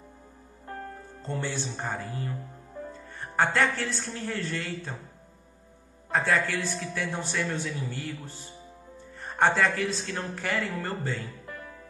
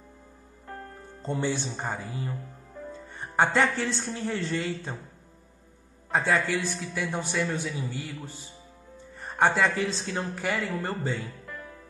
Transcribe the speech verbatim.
com o mesmo carinho. Até aqueles que me rejeitam, até aqueles que tentam ser meus inimigos, até aqueles que não querem o meu bem,